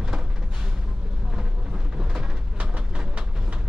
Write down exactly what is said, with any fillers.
(no speech)